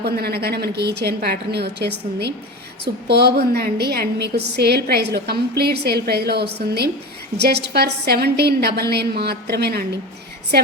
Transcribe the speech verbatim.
పొందనగానే మనకి ఈ chain pattern వచ్చేస్తుంది. సూపర్బ్ ఉందండి. అండ్ మీకు సేల్ ప్రైస్లో కంప్లీట్ సేల్ ప్రైస్లో వస్తుంది. Just for seventeen double nine మాత్రమేనండి.